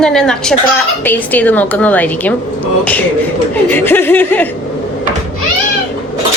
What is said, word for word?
തന്നെ നക്ഷത്ര ടേസ്റ്റ് ചെയ്ത് നോക്കുന്നതായിരിക്കും.